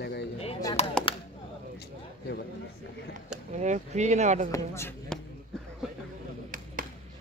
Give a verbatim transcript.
Free नाही वाटत.